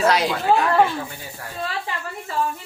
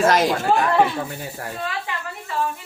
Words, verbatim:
ใส่ก็ไม่แน่ใจจับวันที่สอง